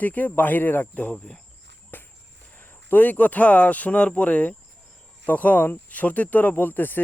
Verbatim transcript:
থেকে বাহিরে রাখতে হবে। তো এই কথা শোনার পরে তখন সতীর্থরা বলতেছে